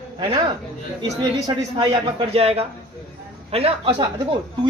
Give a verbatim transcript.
है ना, इसमें भी सेटिस्फाई आपका कर जाएगा, है ना। अच्छा देखो टू